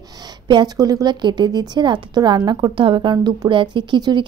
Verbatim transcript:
পেঁয়াজ কলিগুলো কেটে দিচ্ছে। রাতে তো রান্না করতে হবে, কারণ দুপুরে আজকে খিচুড়ি